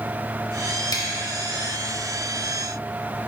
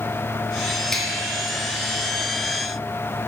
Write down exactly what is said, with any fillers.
(no speech)